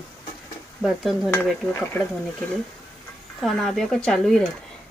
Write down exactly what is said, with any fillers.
बर्तन धोने बैठी हूँ, कपड़े धोने के लिए, तो अनाबिया का चालू ही रहता है।